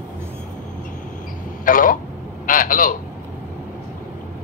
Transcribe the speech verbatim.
hello হ্যাঁ hello